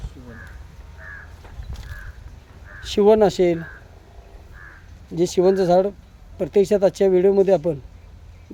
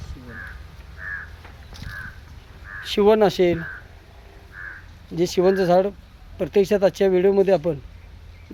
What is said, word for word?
शिवण असेल, जे शिवणचं झाड प्रत्यक्षात आजच्या व्हिडिओमध्ये आपण